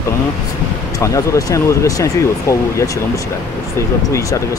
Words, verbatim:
可能厂家做的线路这个线序有错误，也启动不起来，所以说注意一下这个。